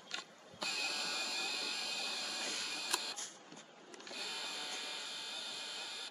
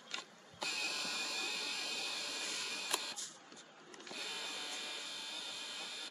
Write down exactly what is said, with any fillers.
(no speech)